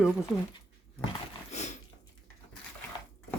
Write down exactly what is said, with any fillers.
여보세요.